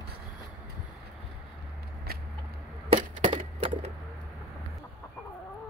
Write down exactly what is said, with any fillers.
(no speech)